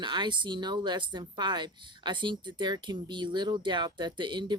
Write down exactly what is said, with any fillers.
I see no less than five. I think that there can be little doubt that the individual